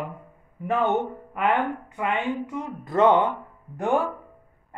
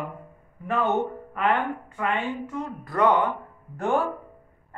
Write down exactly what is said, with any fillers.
Now I am trying to draw the